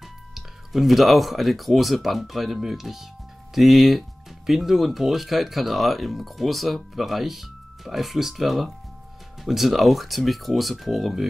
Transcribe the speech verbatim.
und wieder auch eine große Bandbreite möglich. Die Bindung und Porigkeit kann auch im großen Bereich beeinflusst werden und sind auch ziemlich große Poren möglich.